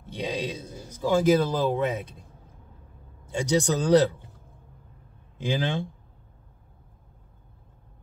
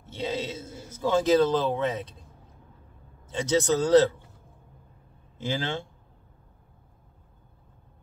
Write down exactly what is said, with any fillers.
yeah, it's going to get a little raggedy. Just a little, you know?